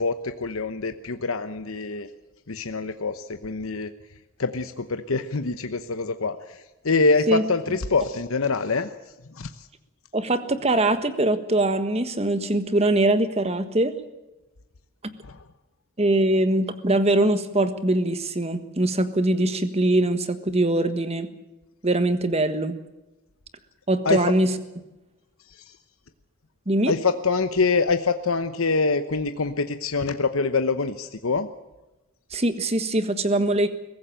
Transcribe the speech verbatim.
botte con le onde più grandi vicino alle coste, quindi capisco perché dici questa cosa qua. E hai fatto Sì. altri sport in generale? Ho fatto karate per otto anni, sono cintura nera di karate. E davvero uno sport bellissimo, un sacco di disciplina, un sacco di ordine, veramente bello. Otto Hai, fa- anni. s- hai Dimmi? fatto anche, hai fatto anche quindi competizioni proprio a livello agonistico? Sì, sì, sì, facevamo le